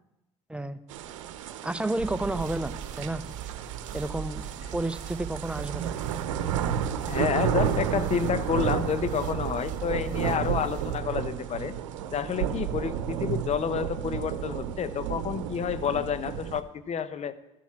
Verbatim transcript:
হ্যাঁ, আশা করি কখনো হবে না, তাই না? এরকম পরিস্থিতি কখনো আসবে না। হ্যাঁ, জাস্ট একটা চিন্তা করলাম যদি কখনো হয় তো এই নিয়ে আরো আলোচনা করা যেতে পারে, যে আসলে কি পরি- পৃথিবীর জলবায়ু তো পরিবর্তন হচ্ছে, তো কখন কি হয় বলা যায় না, তো সবকিছুই আসলে